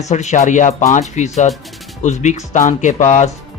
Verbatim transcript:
पैंसठ इशारिया पाँच फीसद, उज़्बेकिस्तान के पास